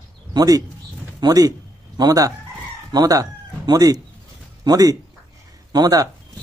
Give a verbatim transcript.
Modi Modi Mamata Mamata Modi Modi Mamata